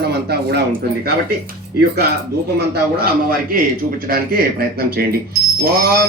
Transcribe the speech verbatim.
అంతా కూడా ఉంటుంది కాబట్టి ఈ యొక్క ధూపం అంతా కూడా అమ్మవారికి చూపించడానికి ప్రయత్నం చేయండి. ఓం